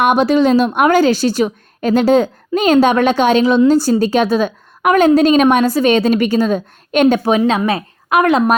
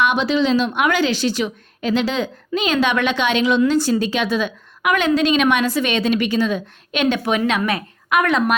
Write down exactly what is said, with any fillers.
ആപത്തിൽ നിന്നും അവളെ രക്ഷിച്ചു. എന്നിട്ട് നീ എന്താ അവളുടെ കാര്യങ്ങളൊന്നും ചിന്തിക്കാത്തത്? അവൾ എന്തിനിങ്ങനെ മനസ്സ് വേദനിപ്പിക്കുന്നത്? എൻ്റെ പൊന്നമ്മേ, അവളുടെ